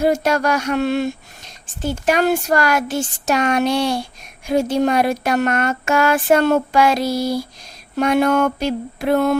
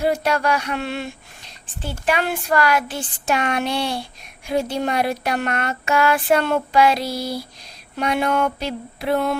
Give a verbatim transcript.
ऋतवहं स्थितं स्वाधिष्ठाने हृदि मरुतमाकाशमुपरि मनोऽपि ब्रूम